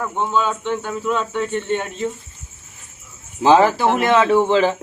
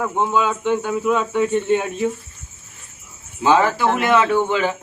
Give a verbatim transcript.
ગોમવાળ અડતો ને તમે થોડા અડતો ઠેલી આડજો. મારે તો હું લેવા આડવું પડે.